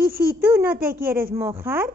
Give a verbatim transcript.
¿Y si tú no te quieres mojar?